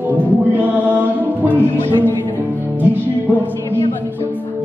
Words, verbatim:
忽然回首，已是光阴。